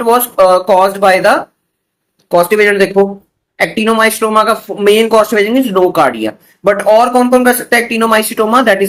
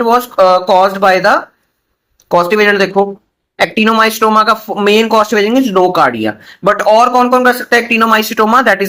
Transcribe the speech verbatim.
was caused by the constipation देखो एक्टिनोमाइसीटोमा का main constipation is nocardia, but और कौन कौन कर सकता है एक्टिनोमाइसीटोमा, दैट इज